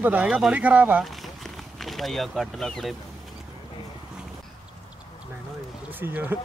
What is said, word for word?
बताएगा बड़ी खराब है भैया कट ला कुड़े